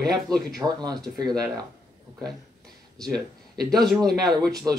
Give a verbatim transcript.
We have to look at your heart and lungs to figure that out, okay? That's good. It doesn't really matter which of those